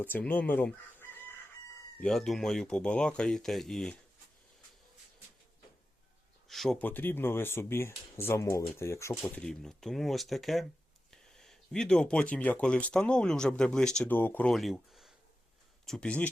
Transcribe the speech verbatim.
цим номером. Я думаю, побалакаєте і що потрібно, ви собі замовите, якщо потрібно. Тому ось таке відео. Потім я коли встановлю, вже буде ближче до кролів, цю пізніше